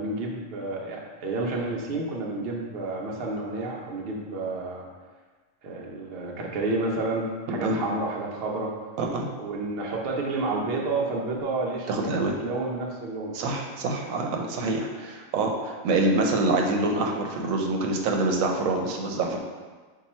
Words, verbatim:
بنجيب آه، ايام شم النسيم كنا بنجيب آه، مثلا نعناع، ونجيب آه، الكركديه مثلا، حاجات حمراء وحاجات خضراء، اه ونحطها تغلي مع البيضه، فالبيضه تاخد القشر الالوان. بتتلون بنفس اللون. صح صح، آه، صحيح. اه، ما ال- مثلا لو عايزين لون احمر في الرز ممكن نستخدم الزعفران، اسمه الزعفران.